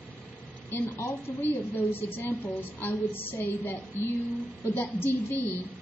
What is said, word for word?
In all three of those examples, I would say that U, or that D V